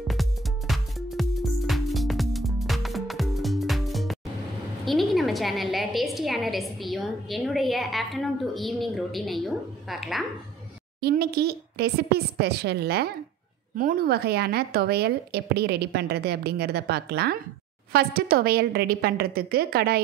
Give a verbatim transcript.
இன்றைக்கி நம்ம சேனலில் டேஸ்டியான ரெசிபியும் என்னுடைய ஆஃப்டர்நூன் டு ஈவினிங் ரொட்டீனையும் பார்க்கலாம். இன்றைக்கி ரெசிபி ஸ்பெஷலில் மூணு வகையான துவையல் எப்படி ரெடி பண்ணுறது அப்படிங்கிறத பார்க்கலாம். ஃபஸ்ட்டு துவையல் ரெடி பண்ணுறதுக்கு கடாய்